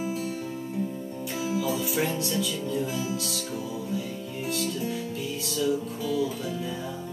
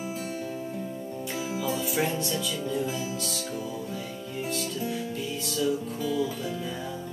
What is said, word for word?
All the friends that you knew in school, they used to be so cool, but now